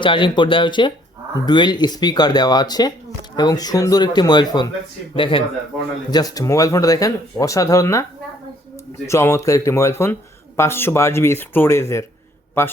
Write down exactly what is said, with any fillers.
Charging port দেওয়া হয়েছে, dual speaker দেওয়া আছে এবং সুন্দর একটি মোবাইল ফোন। দেখেন জাস্ট মোবাইল ফোনটা দেখেন, অসাধারণ না? চমৎকার একটি মোবাইল ফোন, পাঁচশো বারো জিবি স্টোরেজের।